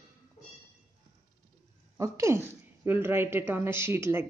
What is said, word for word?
Okay, you will write it on a sheet like